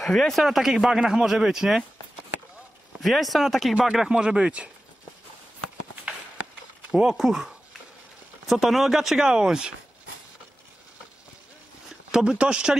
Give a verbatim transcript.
Wiesz, co na takich bagnach może być, nie? Wiesz, co na takich bagnach może być? O kur... Co to, noga czy gałąź? To by to szczeli...